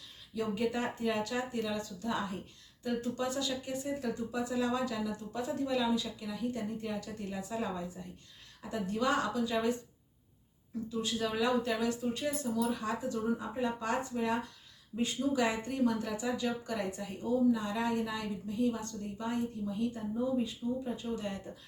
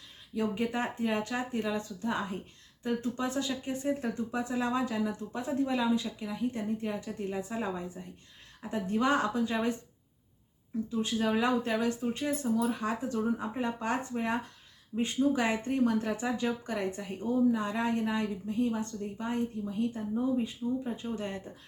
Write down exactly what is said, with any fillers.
योग्यता तिळाच्या तेलाला सुद्धा आहे. तर तुपाचा शक्य असेल तर तुपाचा लावा, ज्यांना तुपाचा दिवा लावणे शक्य नाही त्यांनी तिळाच्या तेलाचा लावायचा आहे. आता दिवा आपण ज्यावेळेस तुळशीजवळ लावू त्यावेळेस तुळशीच्या समोर हात जोडून आपल्याला पाच वेळा विष्णू गायत्री मंत्राचा जप करायचा आहे. ओम नारायणाय विद्महे वासुदेवाय धीमहि तन्नो विष्णू प्रचोदयात.